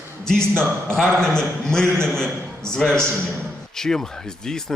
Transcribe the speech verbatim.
дійсно гарними, мирними звершеннями. Чим здійснено